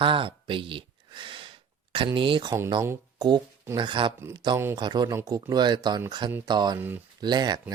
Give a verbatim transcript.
ห้าปีคันนี้ของน้องกุ๊กนะครับต้องขอโทษน้องกุ๊กด้วยตอนขั้นตอนแรก